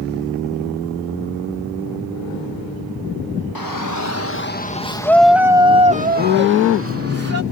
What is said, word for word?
(no speech)